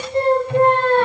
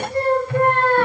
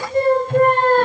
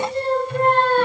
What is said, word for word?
(no speech)